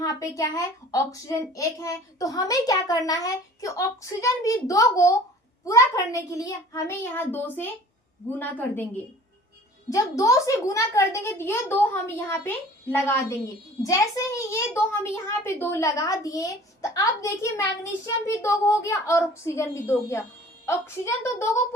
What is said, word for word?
यहाँ पे क्या है, ऑक्सीजन एक है। तो हमें क्या करना है कि ऑक्सीजन भी दो को पूरा करने के लिए हमें यहाँ दो से गुना कर देंगे। जब दो से गुना कर देंगे तो ये दो हम यहाँ पे लगा देंगे। जैसे ही ये दो हम यहाँ पे दो लगा दिए तो अब देखिए मैग्नीशियम भी दो हो गया और ऑक्सीजन भी दो गया। ऑक्सीजन तो दो को